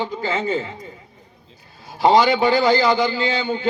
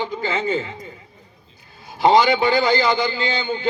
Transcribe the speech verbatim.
कहेंगे। हमारे बड़े भाई आदरणीय मुख्य